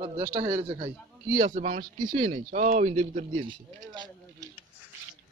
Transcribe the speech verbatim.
দেশটা হেরেছে খাই কি আছে বাংলাদেশ কিছুই নেই সব ইন্ডিয়ার ভিতর দিয়ে দিছে